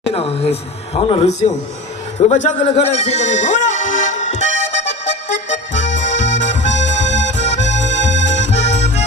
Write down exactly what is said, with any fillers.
No, fa una allusione. Lo facciamo con le cose insieme.